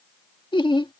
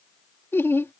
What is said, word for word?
Mhm.